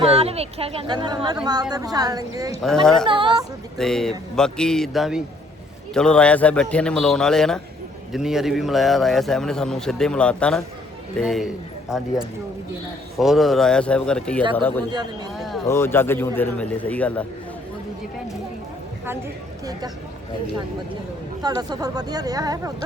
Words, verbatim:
ਮਾਲ ਵੇਖਿਆ ਕਹਿੰਦੇ ਮੈਂ ਰਮਾਲ ਦਾ ਪਛਾਣ ਲੰਗੇ ਤੇ ਬਾਕੀ ਇਦਾਂ ਵੀ ਚਲੋ ਰਾਜਾ ਸਾਹਿਬ ਬੈਠੇ ਨੇ ਮਿਲਾਉਣ ਵਾਲੇ ਹਨਾ ਜਿੰਨੀ ਵਾਰੀ ਵੀ ਮਿਲਾਇਆ ਰਾਜਾ ਸਾਹਿਬ ਨੇ ਸਾਨੂੰ ਸਿੱਧੇ ਮਿਲਾਤਾ ਨਾ ਤੇ ਹਾਂਜੀ ਹਾਂਜੀ ਹੋਰ ਰਾਜਾ ਸਾਹਿਬ ਕਰਕੇ ਹੀ ਆ ਸਾਰਾ ਕੁਝ ਉਹ ਜੱਗ ਜੂੰਦੇ ਦੇ ਮੇਲੇ ਸਹੀ ਗੱਲ ਆ ਉਹ ਦੂਜੀ ਭੈਣ ਜੀ ਹਾਂਜੀ ਠੀਕ ਆ ਵਧੀਆ ਤੁਹਾਡਾ ਸਫ਼ਰ ਵਧੀਆ ਰਿਹਾ ਹੈ